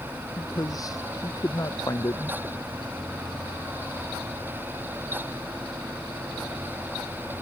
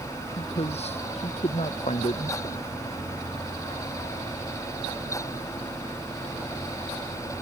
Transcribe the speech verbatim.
because he could not find it.